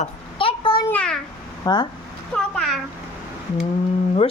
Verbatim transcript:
Get phone na. Huh? Tata. Mm, where's